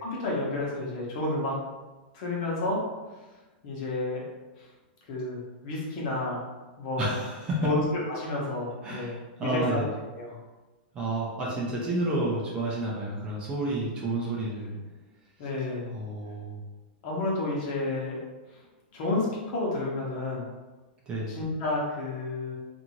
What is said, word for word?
컴퓨터에 연결해서 이제 좋은 음악 틀으면서 이제 그 위스키나 뭐 뭐 술을 마시면서 네 아 릴렉스하는 네. 중이에요. 아. 아 진짜 찐으로 좋아하시나 봐요. 그런 소리 좋은 소리를. 네. 어. 아무래도 이제 좋은 스피커로 들으면은 네. 진짜 그